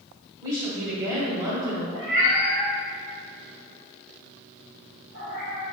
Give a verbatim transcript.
We shall meet again in London.